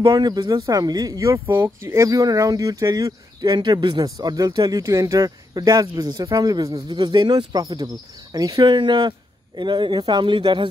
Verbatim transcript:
Born in a business family, your folks, everyone around you will tell you to enter business, or they'll tell you to enter your dad's business, your family business, because they know it's profitable. And if you're in a in a, in a family that has